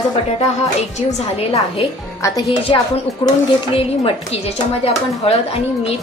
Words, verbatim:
बटाटा हा एकजीव झालेला आहे। आता ही जी आपण उकडून घेतलेली मटकी ज्याच्यामध्ये आपण हळद आणि मीठ